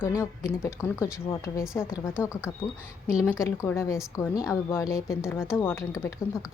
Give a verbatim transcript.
కొని ఒక గిన్నె పెట్టుకొని కొంచెం వాటర్ వేసి ఆ తర్వాత ఒక కప్పు మిల్ మేకర్లు కూడా వేసుకొని అవి బాయిల్ అయిపోయిన తర్వాత వాటర్ ఇంకా పెట్టుకొని పక్క